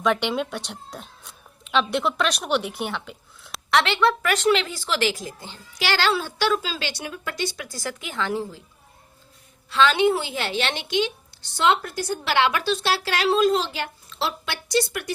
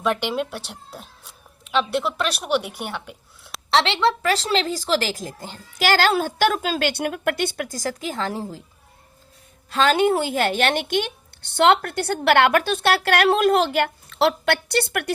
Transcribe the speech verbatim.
बटे में पचहत्तर। अब देखो प्रश्न को देखिए यहाँ पे, अब एक बार प्रश्न में भी इसको देख लेते हैं। कह रहा है उनहत्तर रुपए में बेचने पर पच्चीस प्रतिशत की हानि हुई। हानि हुई है यानी कि सौ प्रतिशत बराबर तो उसका क्रय मूल्य हो गया और पच्चीस प्रतिशत